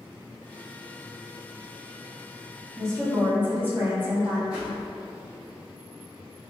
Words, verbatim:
Mister Lord, said his grandson, Dante.